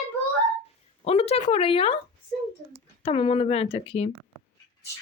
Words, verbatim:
Bu. Onu tak oraya. Tamam, onu ben takayım.